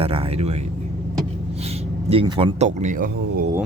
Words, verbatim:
อันตรายด้วยยิ่งฝนตกนี่โอ้โห